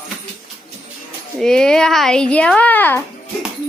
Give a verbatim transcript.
એ હારી ગયા.